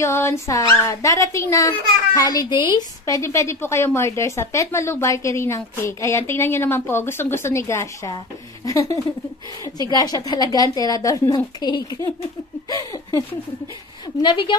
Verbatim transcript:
Yon sa darating na holidays, pwede-pwede po kayo order sa Petmalu Bakery ng cake. Ayan, tingnan nyo naman po, gustong-gusto ni Gracia. Si Gracia talaga ang tirador ng cake. Nabigyan